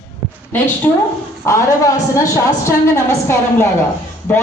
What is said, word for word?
Next ఆరవ ఆసన సాష్టాంగ నమస్కారం లాగా.